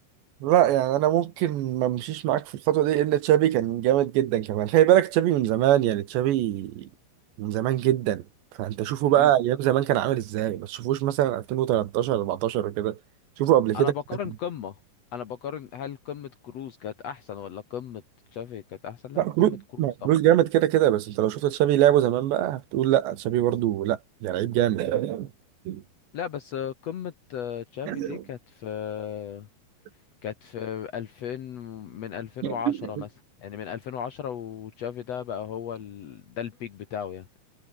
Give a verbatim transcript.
لا يعني انا ممكن ما امشيش معاك في الخطوه دي، لان تشافي كان جامد جدا كمان. خلي بالك تشافي من زمان، يعني تشافي من زمان جدا. فانت شوفوا بقى ايام زمان كان عامل ازاي، ما تشوفوش مثلا ألفين وتلتاشر اربعتاشر كده، شوفوا قبل انا كده بقارن كان- قمة، انا بقارن هل قمة كروز كانت احسن ولا قمة تشافي كانت احسن؟ لا لا كروس، قمة لا، كروز كروس طبعا. جامد كده كده، بس انت لو شفت تشافي لعبه زمان بقى هتقول لا تشافي برضه لا، يعني لعيب جامد. لا بس قمة آه، تشافي دي كانت في كانت في ألفين، من ألفين وعشرة مثلا، يعني من ألفين وعشرة وتشافي ده بقى هو ال... ده البيك بتاعه يعني.